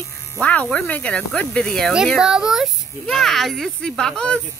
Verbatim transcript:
Wow, we're making a good video here. The bubbles? Yeah, you see bubbles?